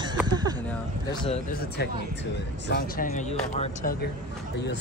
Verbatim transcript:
You know, there's a there's a technique to it. Song Chang, are you a hard tugger? Are you a